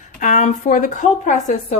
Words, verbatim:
Um, for the cold process, so